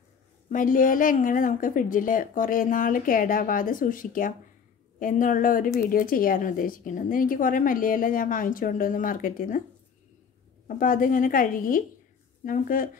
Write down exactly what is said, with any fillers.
മല്ലിയില എങ്ങനെ നമുക്ക് ഫ്രിഡ്ജിൽ കുറേ നാൾ കേടാവാതെ സൂക്ഷിക്കാം എന്നുള്ള ഒരു വീഡിയോ ചെയ്യാനാണ് ഉദ്ദേശിക്കുന്നത്. ഇന്ന് എനിക്ക് കുറേ മല്ലിയില ഞാൻ വാങ്ങിച്ചു കൊണ്ടുവന്ന് മാർക്കറ്റിൽ നിന്ന്. അപ്പോൾ അതിങ്ങനെ കഴുകി നമുക്ക്